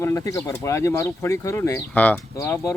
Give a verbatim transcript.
નથી ખબર પણ આજે મારું ફળી ખરું ને તો આ